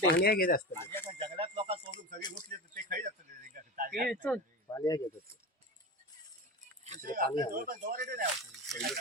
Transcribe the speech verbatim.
पाण्या घेत असतात जंगलात लोक सोडून सगळे घुसले ते खाई जातात पाण्या घेत असतात